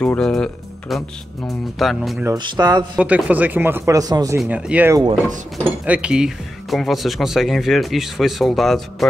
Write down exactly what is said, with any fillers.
Pronto, não está no melhor estado. Vou ter que fazer aqui uma reparaçãozinha. E é onde? Aqui, como vocês conseguem ver, isto foi soldado para